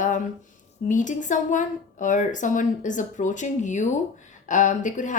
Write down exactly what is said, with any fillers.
um, meeting someone or someone is approaching you. Um, they could have